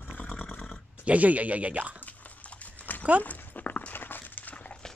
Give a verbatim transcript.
Ja, ja, ja, ja, ja, ja. Kom.